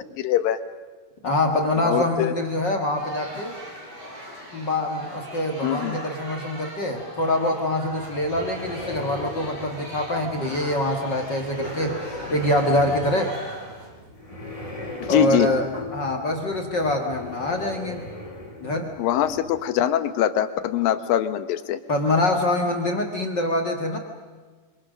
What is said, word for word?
मंदिर है वह। हाँ, पद्मनाभ स्वामी मंदिर जो है वहाँ पे जाके उसके भगवान के दर्शन वर्शन करके थोड़ा बहुत वहाँ से कुछ ले ला लेंगे, जिससे घर वालों को मतलब दिखा पाए कि भैया ये वहाँ से लाया था ऐसे करके, एक यादगार की तरह। जी जी हाँ, बस फिर उसके बाद में अपना आ जाएंगे घर। वहाँ से तो खजाना निकला था पद्मनाभ स्वामी मंदिर से। पद्मनाभ स्वामी मंदिर में तीन दरवाजे थे ना।